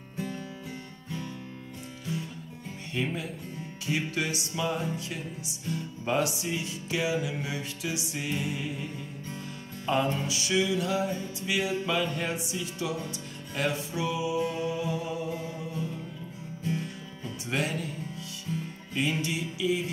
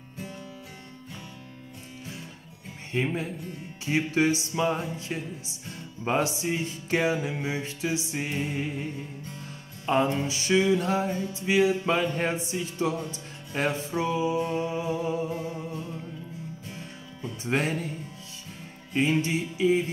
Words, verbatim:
Himmel gibt es manches, was ich gerne möchte sehen. An Schönheit wird mein Herz sich dort erfreuen. Und wenn ich in die Ewigkeit